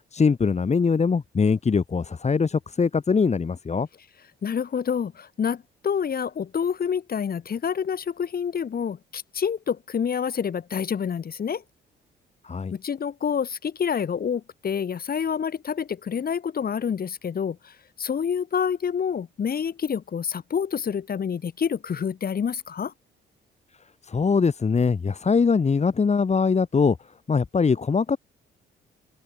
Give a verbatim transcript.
シンプルなメニューでも免疫力を支える食生活になりますよ。なるほど。納豆やお豆腐みたいな手軽な食品でもきちんと組み合わせれば大丈夫なんですね。はい。うちの子、好き嫌いが多くて野菜をあまり食べてくれないことがあるんですけど、そういう場合でも免疫力をサポートするためにできる工夫ってありますか？そうですね。野菜が苦手な場合だと、まあ、やっぱり細か